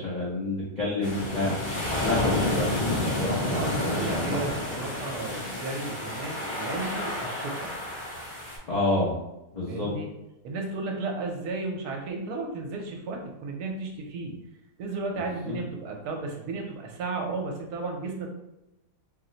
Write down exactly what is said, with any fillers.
نتكلم اه بالظبط. الناس تقول لك لا ازاي ومش عارف ايه، انت طبعا ما بتنزلش في وقت تكون الدنيا بتشتي فيه، تنزل وقت عادي الدنيا بالظبط. بتبقى بتاع، بس الدنيا بتبقى ساعه اه، بس انت طبعا جسمك